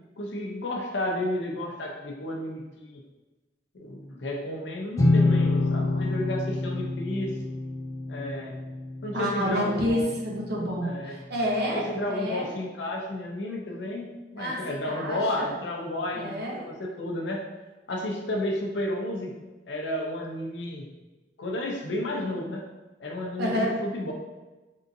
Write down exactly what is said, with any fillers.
consegui gostar de dizer gostar de Rua Anime que eu recomendo, não tenho nenhum, sabe? Mas eu já assisti One Piece. É, eu não sei se Ah, One Dragon Ball. Piece é muito bom. É, não sei se Dragon É, Ball é. se encaixa em anime também, mas Ah, se é Dragon Ball, ah, encaixa. Dragon Ball aí a É. infância toda, né? Assisti também Super onze, era um anime quando eu era bem mais novo, né? Era um anime de Aham. futebol.